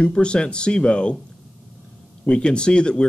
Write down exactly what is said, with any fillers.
two percent SIVO, we can see that we're